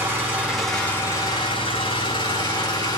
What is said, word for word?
(no speech)